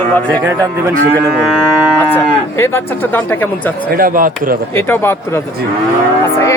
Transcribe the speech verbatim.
যেখানে টান দিবেন সেখানে বলবেন। আচ্ছা, এই বাচ্চাটার দামটা কেমন চাচ্ছে? এটা বাহাত্তর হাজার। এটাও বাহাত্তর হাজার। জি। আচ্ছা।